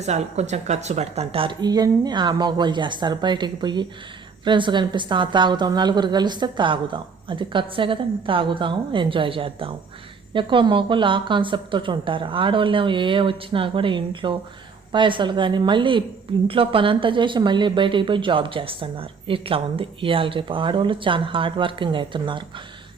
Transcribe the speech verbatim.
చాలు కొంచెం ఖర్చు పెడతాంటారు. ఇవన్నీ ఆ మగవాళ్ళు చేస్తారు. బయటికి పోయి ఫ్రెండ్స్ కనిపిస్తాం, తాగుతాం, నలుగురు కలిస్తే తాగుదాం, అది ఖర్చే కదా, తాగుదాం, ఎంజాయ్ చేద్దాం. ఎక్కువ మగవాళ్ళు ఆ కాన్సెప్ట్ తోటి ఉంటారు. ఆడవాళ్ళు ఏ వచ్చినా కూడా ఇంట్లో పైసలు కానీ మళ్ళీ ఇంట్లో పని అంతా చేసి మళ్ళీ బయటికి పోయి జాబ్ చేస్తున్నారు. ఇట్లా ఉంది ఇవాళ రేపు ఆడవాళ్ళు చాలా హార్డ్ వర్కింగ్ అవుతున్నారు.